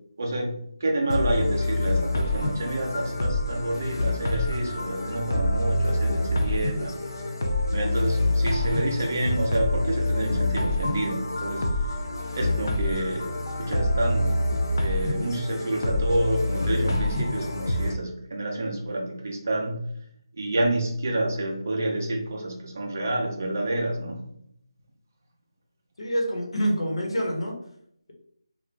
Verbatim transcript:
O sea, ¿qué de malo hay en decirle a esta persona? Che, mira, estás, estás, estás gordita, haz ejercicio, no comes mucho, haces dietas. Entonces, si se le dice bien, o sea, ¿por qué se tiene que sentir ofendido? Entonces, es como que, escucha, están eh, muchos ejemplos a todos, como te dije al principio, es como si estas generaciones fueran de cristal y ya ni siquiera se podría decir cosas que son reales, verdaderas, ¿no? Sí, es como, como mencionas, ¿no?